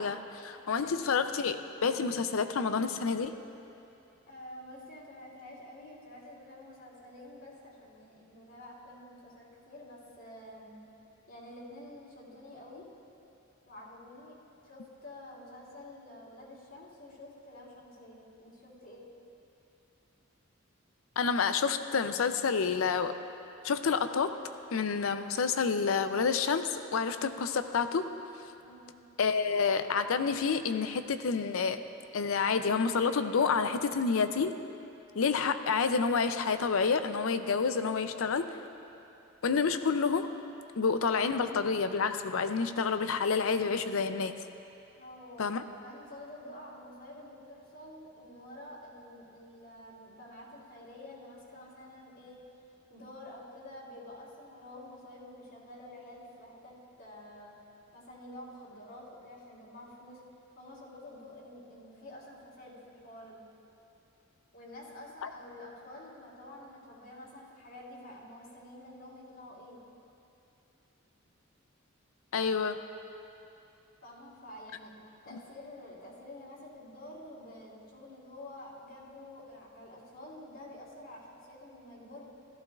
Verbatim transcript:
هو انت اتفرجتي بقيتي مسلسلات رمضان السنة دي؟ آه، بصي انا متابعتهاش قوي، تابعت غير مسلسلين بس عشان يعني بتابع افلام ومسلسلات كتير، بس آه، يعني الاتنين شدوني قوي وعجبوني. شفت مسلسل ولاد الشمس وشفت لام شمسية. انت شفت ايه؟ انا ما شفت مسلسل، شفت لقطات من مسلسل ولاد الشمس وعرفت القصة بتاعته. آه عجبني فيه ان حتة ان ان عادي هم سلطوا الضوء على حتة ان اليتيم ليه الحق عادي ان هو يعيش حياة طبيعية، ان هو يتجوز، ان هو يشتغل، وان مش كلهم بيبقوا طالعين بلطجية، بالعكس بيبقوا عايزين يشتغلوا بالحلال عادي ويعيشوا زي الناس. اه، فاهمة؟ وكمان سلط الضوء على المصايب اللي بتحصل من ورا ال- الجمعيات الخيرية اللي ماسكة مثلا ايه دار او كده، بيبقى اصلا وراهم مصايب وبيشغلوا العيال في حتت آه، مثلا يبيعوا مخدرات او كده عشان يجمعوا فلوس. هما سلطوا الضوء ان ان في اصلا فساد في الحوار ده، والناس اصلا او الاطفال طبعا متربية مثلا في الحاجات دي، فهم مستنيين منهم يطلعوا ايه. ايوه. فاهمة؟ فيعني تأثير تأثير اللي ماسك الدار بالشغل اللي هو جابه على الأطفال ده بيأثر على شخصيتهم لما يكبروا.